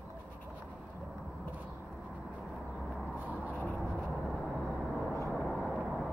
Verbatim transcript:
(no speech)